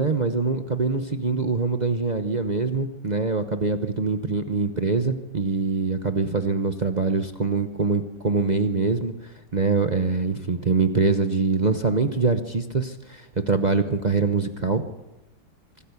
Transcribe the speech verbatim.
né? Mas eu não, acabei não seguindo o ramo da engenharia mesmo, né? Eu acabei abrindo minha, empre- minha empresa e acabei fazendo meus trabalhos como, como, como M E I mesmo, né? É, enfim, tenho uma empresa de lançamento de artistas, eu trabalho com carreira musical.